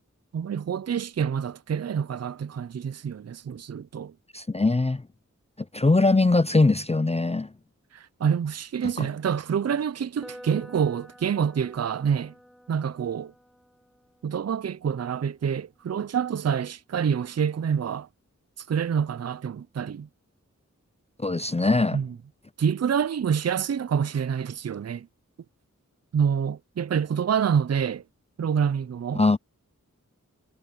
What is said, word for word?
あまり方程式はまだ解けないのかなって感じですよね、そうすると。ですね。プログラミングが強いんですけどね。あれも不思議ですね。なんか、だからプログラミング結局言語、言語っていうかね、なんかこう、言葉結構並べて、フローチャートさえしっかり教え込めば作れるのかなって思ったり、そうですね。うん、ディープラーニングしやすいのかもしれないですよね。あの、やっぱり言葉なので、プログラミングも。あ、